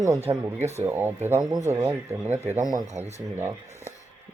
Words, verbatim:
건 잘 모르겠어요. 어, 배당 분석을 하기 때문에 배당만 가겠습니다.